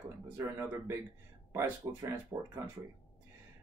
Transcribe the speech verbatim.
because they're another big bicycle transport country.